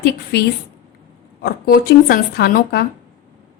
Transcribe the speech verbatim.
अधिक फीस और कोचिंग संस्थानों का